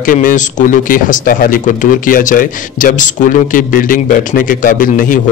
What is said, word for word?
के में स्कूलों की खस्ताहाली को दूर किया जाए। जब स्कूलों की बिल्डिंग बैठने के काबिल नहीं हो